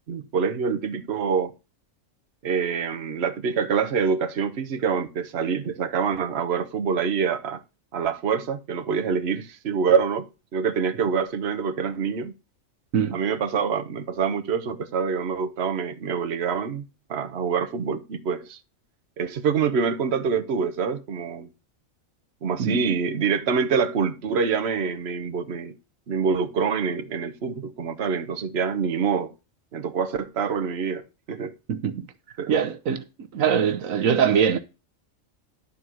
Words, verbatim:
En el colegio, el típico, eh, la típica clase de educación física donde te salí, te sacaban a, a jugar fútbol ahí a, a- a la fuerza, que no podías elegir si jugar o no, sino que tenías que jugar simplemente porque eras niño. A Mm. mí me pasaba, me pasaba mucho eso, a pesar de que no me gustaba, me, me obligaban a, a jugar fútbol. Y pues ese fue como el primer contacto que tuve, ¿sabes? Como, como así, directamente la cultura ya me, me, invo- me- me involucró en el, en el fútbol como tal. Entonces ya ni modo, me tocó aceptarlo en mi vida. Ya, eh, claro, yo también.